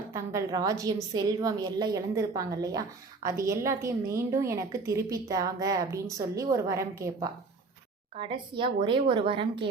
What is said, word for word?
தங்கள் ராஜ்யம் செல்வம் எல்லாம் இழந்திருப்பாங்க இல்லையா, அது எல்லாத்தையும் மீண்டும் எனக்கு திருப்பி தாங்க அப்படின்னு சொல்லி ஒரு வரம் கேட்பா. கடைசியாக ஒரே ஒரு வரம் கே